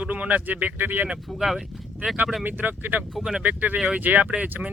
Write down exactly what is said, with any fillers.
Pseudomonas જે bacteria ને ફૂગ આવે તે એક આપણે મિત્ર કીટક ફૂગ અને બેક્ટેરિયા હોય જે આપણે જમીન